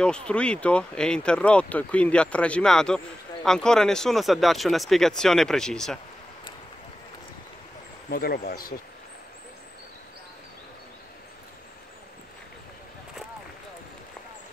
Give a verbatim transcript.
ostruito e interrotto e quindi ha tragimato, ancora nessuno sa darci una spiegazione precisa. Ma te lo passo.